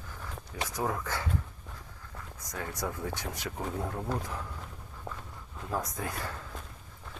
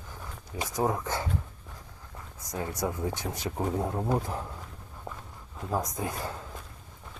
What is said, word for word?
вівторок. Все, це обличчям шикую на роботу. Настрій